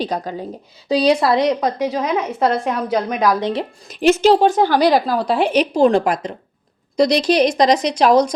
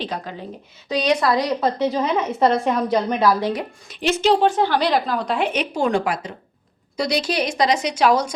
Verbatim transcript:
टीका कर लेंगे। तो ये सारे पत्ते जो है ना इस तरह से हम जल में डाल देंगे। इसके ऊपर से हमें रखना होता है एक पूर्ण पात्र। तो देखिए इस तरह से चावल